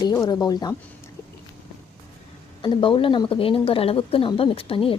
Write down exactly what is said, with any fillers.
ஒரு பவுல் தான். அந்த பவுலில் நமக்கு வேணுங்கிற அளவுக்கு நம்ம மிக்ஸ் பண்ணி